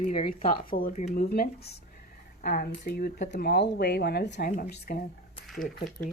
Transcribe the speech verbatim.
Be very thoughtful of your movements. Um, so you would put them all away one at a time. I'm just going to do it quickly.